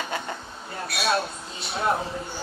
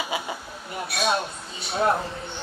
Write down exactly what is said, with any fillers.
Yeah,